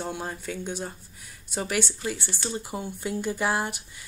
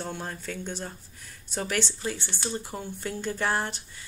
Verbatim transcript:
all my fingers off. So basically it's a silicone finger guard,